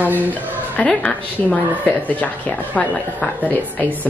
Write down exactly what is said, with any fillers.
And I don't actually mind the fit of the jacket. I quite like the fact that it's asymmetrical.